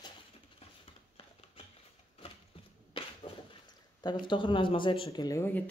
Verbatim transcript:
Ταυτόχρονα μαζέψω και λίγο, γιατί